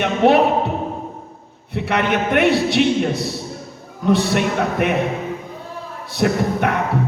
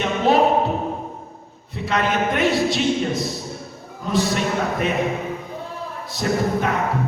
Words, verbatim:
morto, ficaria três dias no seio da terra, sepultado.